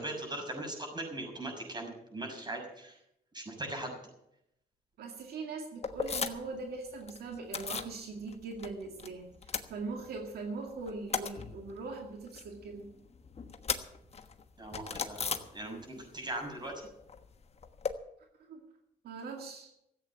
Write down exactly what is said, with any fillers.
غبيه تقدري تعملي اسقاط نجمي اوتوماتيك يعني بدماغك عادي، مش محتاجه حد. بس في ناس بتقول ان هو ده بيحصل بسبب الارهاق الشديد جدا للذهن، فالمخ فالمخ وال- وال- والروح بتفصل كده. يعني ممكن يعني انت ممكن تيجي عندي دلوقتي. معرفش.